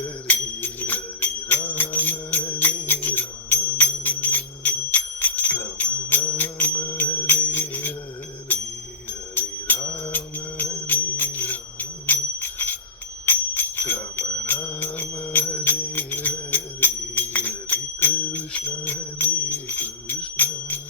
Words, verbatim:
Krishna, Hare Krishna,